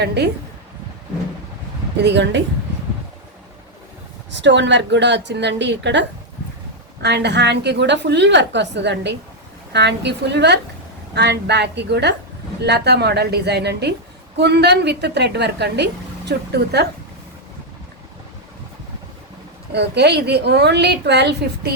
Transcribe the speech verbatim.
అండి ఇదిగోండి stone work కూడా వచ్చిందండి ఇక్కడ. అండ్ హ్యాండ్కి కూడా ఫుల్ వర్క్ వస్తుందండి. హ్యాండ్కి ఫుల్ వర్క్ అండ్ బ్యాక్కి కూడా లతా మోడల్ డిజైన్ అండి. కుందన్ విత్ థ్రెడ్ వర్క్ అండి చుట్టూతా. ఓకే, ఇది ఓన్లీ ట్వెల్వ్ ఫిఫ్టీ